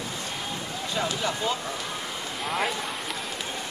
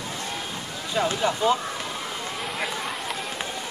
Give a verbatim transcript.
Sao, ý là phố.